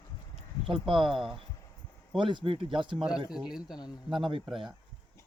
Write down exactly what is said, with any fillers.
ಸ್ವಲ್ಪ police beet ಜಾಸ್ತಿ ಮಾಡಬೇಕು ನನ್ನ ಅಭಿಪ್ರಾಯ.